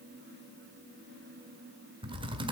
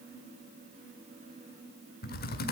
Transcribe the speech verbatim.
(no speech)